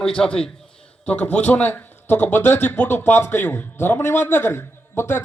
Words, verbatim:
ઈચ્છા થઈ તો કે પૂછો ને તો કે બધાથી મોટું પાપ કયું હોય? ધર્મની વાત ન કરી, બધા